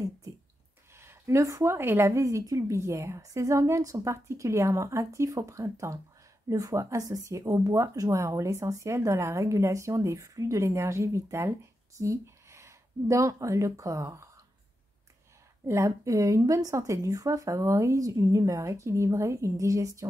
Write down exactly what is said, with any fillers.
Le foie et la vésicule biliaire. Ces organes sont particulièrement actifs au printemps. Le foie associé au bois joue un rôle essentiel dans la régulation des flux de l'énergie vitale qui dans le corps. La, euh, une bonne santé du foie favorise une humeur équilibrée, une digestion